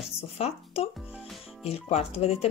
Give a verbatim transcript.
terzo fatto, il quarto vedete